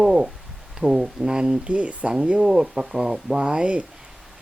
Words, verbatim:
ถูกนันทิสังโยชน์ประกอบไว้